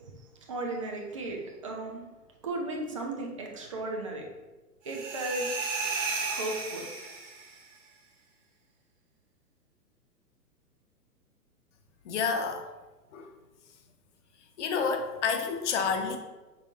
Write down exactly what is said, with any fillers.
Ordinary kid um, could win something extraordinary. It felt hopeful. Yeah, you know what? I think Charlie